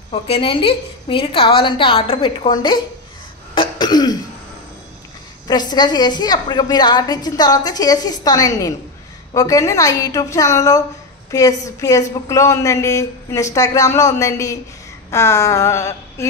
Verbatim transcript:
ఓకేనండి, మీరు కావాలంటే ఆర్డర్ పెట్టుకోండి. ఫ్రెష్గా చేసి అప్పుడు మీరు ఆర్డర్ ఇచ్చిన తర్వాత చేసి ఇస్తానండి నేను. ఓకే అండి, నా యూట్యూబ్ ఛానల్లో ఫేస్ ఫేస్బుక్లో ఉందండి, ఇన్స్టాగ్రామ్లో ఉందండి,